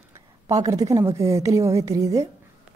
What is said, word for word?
பார்க்குறதுக்கு நமக்கு தெளிவாகவே தெரியுது.